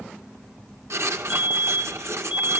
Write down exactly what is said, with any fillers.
(no speech)